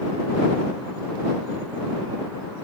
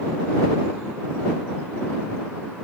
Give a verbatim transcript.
(no speech)